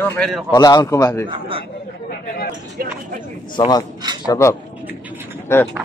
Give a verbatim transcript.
الله يعاونكم يا حبيبي. سلامات شباب خير.